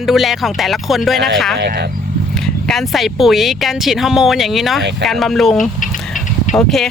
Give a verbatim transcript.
ดูแลของแต่ละคนด้วยนะคะการใส่ปุ๋ยการฉีดฮอร์โมนอย่างนี้เนาะการบำรุงโอเค